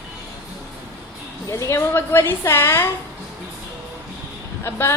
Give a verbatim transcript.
Galingan mo magwalis, ha? Aba.